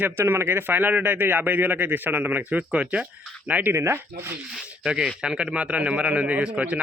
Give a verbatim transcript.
చెప్తుండే మనకైతే final rate అయితే యాభై ఐదు వేలకు అయితే ఇస్తాడంట. మనకి చూసుకోవచ్చు. నైన్టీన్ ఇందా ఓకే. సన్కట్ మాత్రం నెంబర్ అని ఉంది చూసుకోవచ్చు.